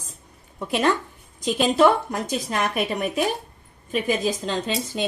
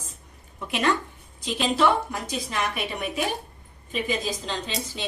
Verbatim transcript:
ఓకేనా. చికెన్తో మంచి స్నాక్ ఐటమ్ అయితే ప్రిపేర్ చేస్తున్నాను ఫ్రెండ్స్ నేను.